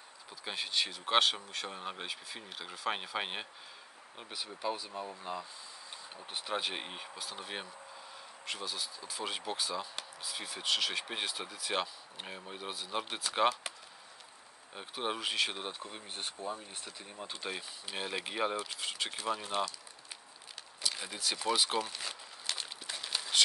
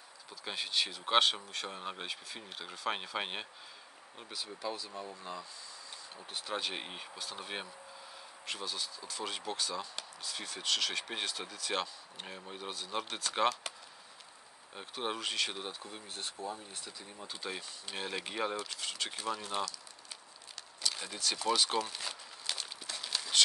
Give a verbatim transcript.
Spotkałem się dzisiaj z Łukaszem, musiałem nagraliśmy filmik, także fajnie, fajnie. Robię sobie pauzę małą na autostradzie i postanowiłem przy Was otworzyć boksa z FIFA trzysta sześćdziesiąt pięć. Jest to edycja, moi drodzy, nordycka, która różni się dodatkowymi zespołami. Niestety nie ma tutaj Legii, ale w oczekiwaniu na edycję polską